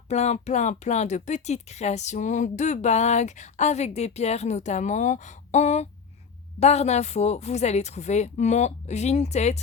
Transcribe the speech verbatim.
plein, plein, plein de petites créations, de bagues, avec des pierres notamment. En barre d'infos, vous allez trouver mon Vinted